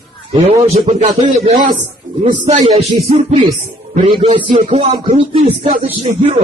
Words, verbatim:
И он же подготовил для вас настоящий сюрприз. Пригласил к вам крутых сказочных героев.